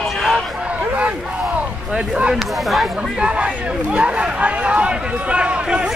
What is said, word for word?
Kaya di rin